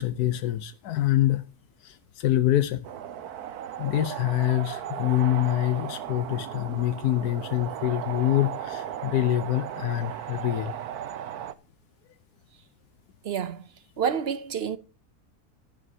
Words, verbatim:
suggestions, and celebration. This has humanized sports stars, making them feel more reliable and real. Yeah, one big change